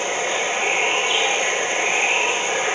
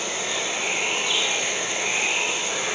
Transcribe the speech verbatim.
(no speech)